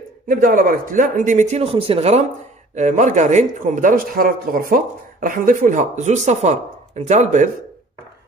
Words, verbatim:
نبدا على بركه الله. عندي مئتين وخمسين غرام مارغرين تكون بدرجه حراره الغرفه. راح نضيفوا لها زوج صفار نتاع البيض